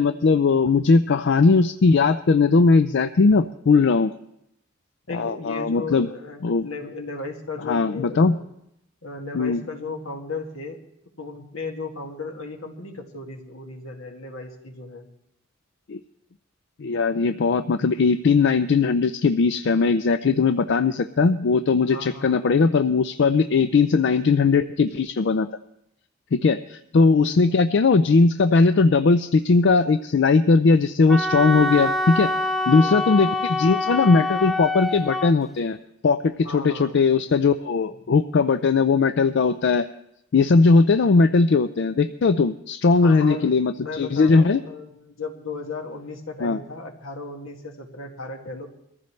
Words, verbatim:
मतलब मुझे कहानी उसकी याद करने दो, मैं एग्जैक्टली exactly ना भूल रहा हूँ। देखो ये अ, जो मतलब वो- ले, लेवाइस का जो हाँ बताओ। लेवाइस हम्म। का जो फाउंडर थे, तो उनपे जो फाउंडर, ये कंपनी कब से ओरिजिन है लेवाइस की जो है? यार ये बहुत मतलब एटीन नाइनटीन हंड्रेड्स के बीच का है, मैं एग्जैक्टली exactly तुम्हें बता नहीं सकता, वो तो मुझे हाँ चेक करना हाँ पड़ेगा, पर मोस्ट प्रोबेबली एटीन से नाइनटीन हंड्रेड के बीच में बना था। ठीक है। तो उसने क्या किया ना, वो जीन्स का पहले तो डबल स्टिचिंग का एक सिलाई कर दिया जिससे वो स्ट्रांग हो गया। ठीक है। दूसरा तुम देखो कि जीन्स में ना मेटल कॉपर के बटन होते हैं, पॉकेट के हाँ छोटे हाँ छोटे, उसका जो हुक का बटन है वो मेटल का होता है। ये सब जो होते हैं ना वो मेटल के होते हैं, देखते हो तुम, स्ट्रांग हाँ रहने हाँ। के लिए, मतलब मैं बता चीजें रहा जो हूँ, है। अ, जब दो हज़ार उन्नीस का टाइम हाँ था, अठारह उन्नीस या सत्रह अठारह कह लो,